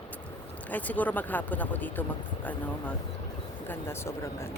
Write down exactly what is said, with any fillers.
Kahit siguro maghapon ako dito mag, ano, mag ganda, sobrang ganda.